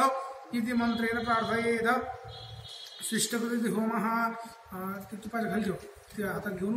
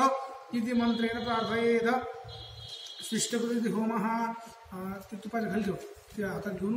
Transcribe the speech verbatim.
इति मंत्रेण प्रार्थयेत शिष्टप्रतिथि होमः किती पाच घालतो ते आता घेऊन